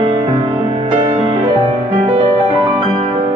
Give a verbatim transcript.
(no speech)